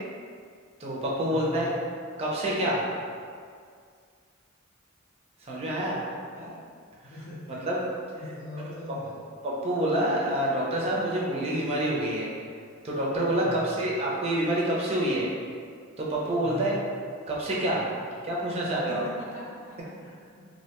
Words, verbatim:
तो पप्पू बोलता है कब से क्या, समझ में आया? मतलब पप्पू बोला डॉक्टर साहब मुझे भूलने की बीमारी हो गई है। तो डॉक्टर बोला कब से, आपको ये बीमारी कब से हुई है? तो पप्पू बोलता है कब से क्या, क्या पूछना चाह रहे हो आप?